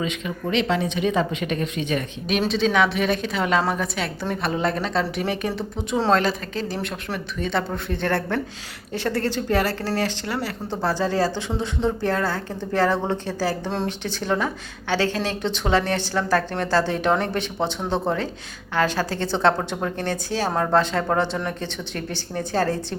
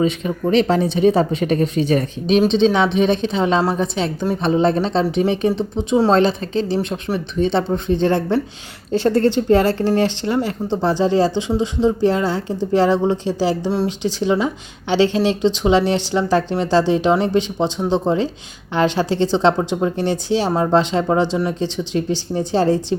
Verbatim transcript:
পরিষ্কার করে পানি ঝরিয়ে তারপর সেটাকে ফ্রিজে রাখি। ডিম যদি না ধুয়ে রাখি তাহলে আমার কাছে একদমই ভালো লাগে না, কারণ ডিমে কিন্তু প্রচুর ময়লা থাকে। ডিম সবসময় ধুয়ে তারপর ফ্রিজে রাখবেন। এর সাথে কিছু পেয়ারা কিনে নিয়ে আসছিলাম। এখন তো বাজারে এত সুন্দর সুন্দর পেয়ারা, কিন্তু পেয়ারাগুলো খেতে একদমই মিষ্টি ছিল না। আর এখানে একটু ছোলা নিয়ে আসছিলাম, তাকরিমের দাদু এটা অনেক বেশি পছন্দ করে। আর সাথে কিছু কাপড় চোপড় কিনেছি, আমার বাসায় পরার জন্য কিছু থ্রি পিস কিনেছি। আর এই থ্রি